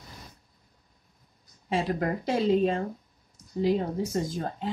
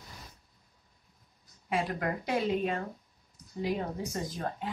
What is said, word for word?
Happy birthday, Leo. Leo, this is your